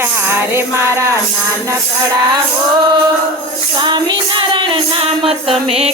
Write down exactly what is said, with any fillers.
હારે મારા નાનકડા હો સ્વામિનારાયણ નામ તમે